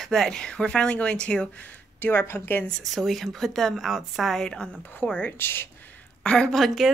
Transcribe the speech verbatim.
But we're finally going to do our pumpkins so we can put them outside on the porch. Our pumpkins